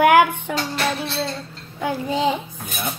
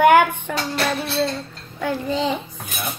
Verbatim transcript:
grab somebody with, with this. Yeah.